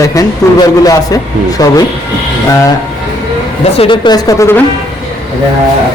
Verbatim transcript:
দেখেন টুলবারগুলো আছে সবই। এটা প্রাইস কত দেবেন?